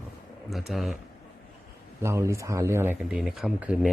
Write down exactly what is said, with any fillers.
เราจะเล่านิทานเรื่องอะไรกันดีในค่ำคืนนี้